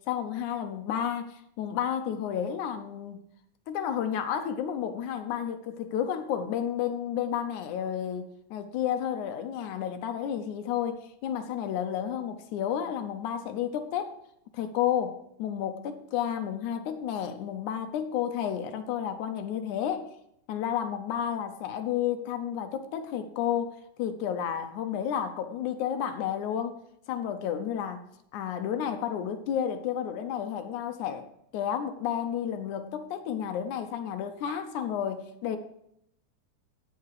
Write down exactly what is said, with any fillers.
sau mùng hai là mùng ba. Mùng ba thì hồi đấy là tức là hồi nhỏ thì cứ mùng một, mùng hai, mùng ba thì, thì cứ quanh quẩn bên bên bên ba mẹ rồi này kia thôi, rồi ở nhà đợi người ta thấy lì xì thôi. Nhưng mà sau này lớn lớn hơn một xíu á, là mùng ba sẽ đi chúc Tết thầy cô, mùng một Tết cha, mùng hai Tết mẹ, mùng ba Tết cô thầy. Ở trong tôi là quan niệm như thế. Thành ra là mùng ba là sẽ đi thăm và chúc Tết thầy cô. Thì kiểu là hôm đấy là cũng đi chơi với bạn bè luôn. Xong rồi kiểu như là à, đứa này qua rủ đứa kia, đứa kia qua rủ đứa này, hẹn nhau sẽ kéo một band đi lần lượt chúc Tết từ nhà đứa này sang nhà đứa khác. Xong rồi để